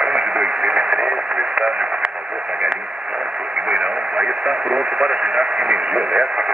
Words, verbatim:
de dois mil e treze, o estado de governador Magalhães Santos, Ribeirão, vai estar pronto para gerar energia elétrica